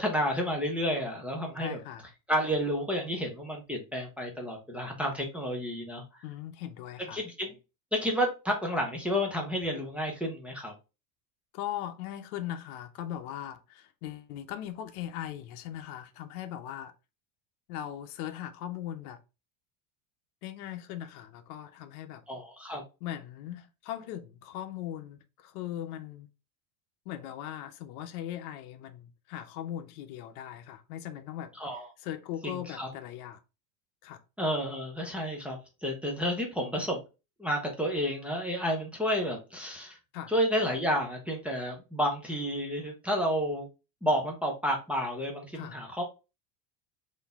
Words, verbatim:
ฒนาขึ้นมาเรื่อยๆอะแล้วทำให้แบบใช่ครับการเรียนรู้ก็อย่างที่เห็นว่ามันเปลี่ยนแปลงไปตลอดเวลาตามเทคโนโลยีเนาะอืมเห็นด้วยแล้วครับ คิดคิดแล้วคิดว่าพักหลังๆนี่คิดว่ามันทำให้เรียนรู้ง่ายขึ้นไหมครับก็ง่ายขึ้นนะคะก็แบบว่าเดี๋ยวนี้ก็มีพวกเอไออย่างเงี้ยใช่ไหมคะทำให้แบบว่าเราเซิร์ชหาข้อมูลแบบได้ง่ายขึ้นน่ะค่ะแล้วก็ทำให้แบบอ๋อครับเหมือนเข้าถึงข้อมูลคือมันเหมือนแบบว่าสมมุติว่าใช้เอไอมันหาข้อมูลทีเดียวได้ค่ะไม่จำเป็นต้องแบบอ๋อเซิร์ชกูเกิลแบบจริงครับ แต่ละอย่างครับเออๆก็ใช่ครับแต่แต่เท่าที่ผมประสบมากับตัวเองนะเอไอมันช่วยแบบช่วยค่ะได้หลายอย่างอะเพียงแต่บางทีถ้าเราบอกมันเปล่าปากเปล่าเลยบางทีมันหาค่ะข้อ